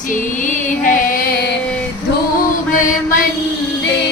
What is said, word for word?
है धूम मंदिर